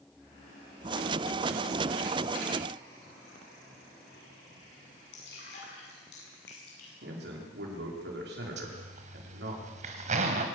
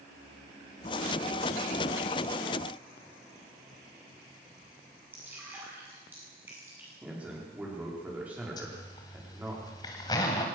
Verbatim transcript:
Hansen would vote for their senator, as you know.